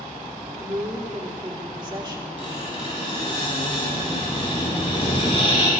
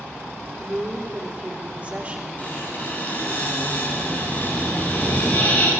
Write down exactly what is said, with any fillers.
Lui uniche richiede possession.